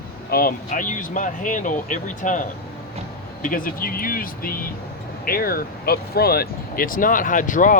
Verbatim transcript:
Um, I use my handle every time, because if you use the air up front, it's not hydraulic.